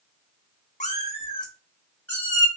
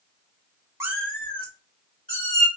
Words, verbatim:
(no speech)